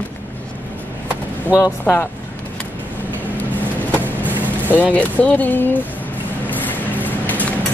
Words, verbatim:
Well, stop. We're gonna get two of these.